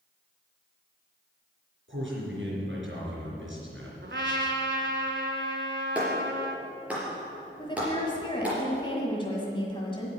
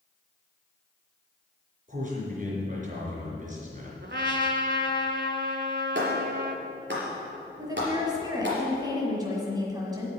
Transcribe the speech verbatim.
With a pure spirit and a fading rejoice in the intelligent,